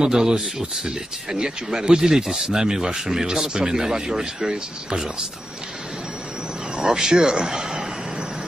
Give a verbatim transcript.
удалось уцелеть. Поделитесь с нами вашими воспоминаниями. Пожалуйста. Вообще,